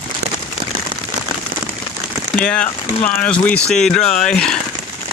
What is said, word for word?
Yeah, as long as we stay dry.